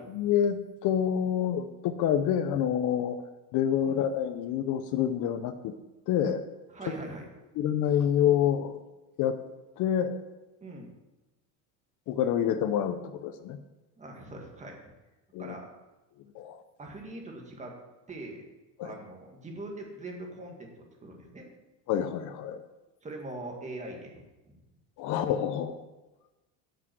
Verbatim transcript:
エットとかであの電話占いに誘導するんではなくって、はいはいはい、占いをやって、うん、お金を入れてもらうってことですね。あ、そうです。はい。だから、アフィリエイトと違って、はい、あの自分で全部コンテンツを作るんですね。はいはいはい。それも エーアイ で。